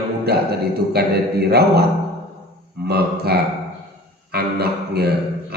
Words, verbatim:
muda tadi itu karena dirawat, maka anaknya